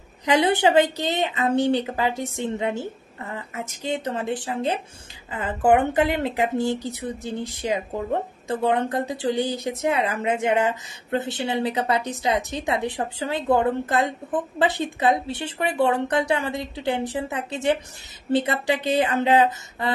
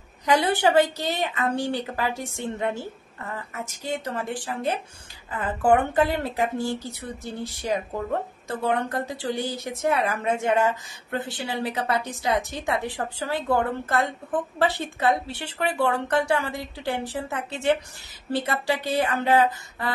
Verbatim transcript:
Hello সবাইকে, আমি makeup artist Indrani. আজকে তোমাদের সঙ্গে গরমকালের মেকআপ নিয়ে কিছু জিনিস শেয়ার করব। তো গরমকাল তো চলেই এসেছে, আর আমরা যারা প্রফেশনাল মেকআপ আর্টিস্ট আছি তাদের সবসময় গরমকাল হোক বা শীতকাল, বিশেষ করে গরমকালটা আমাদের একটু টেনশন থাকে যে মেকআপটাকে আমরা